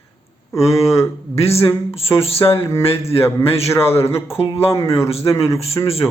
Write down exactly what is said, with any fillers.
bizim sosyal medya mecralarını kullanmıyoruz deme lüksümüz yok.